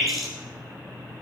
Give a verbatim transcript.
(no speech)